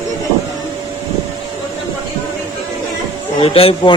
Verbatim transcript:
ওইটাই